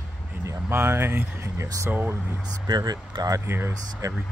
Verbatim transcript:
in your mind, in your soul, in your spirit. God hears everything.